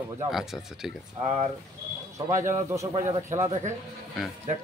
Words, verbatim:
আচ্ছা আচ্ছা ঠিক আছে। আর সবাই যারা দর্শক ভাই যারা খেলা দেখে